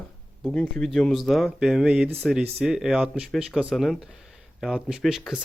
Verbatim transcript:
Bugünkü videomuzda B M W yedi serisi E altmış beş kasanın E altmış beş kısa